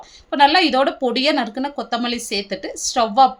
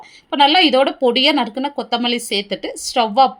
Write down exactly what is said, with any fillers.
இப்போ நல்லா இதோட பொடியாக நறுக்குன கொத்தமல்லி சேர்த்துட்டு ஸ்டவ் ஆஃப்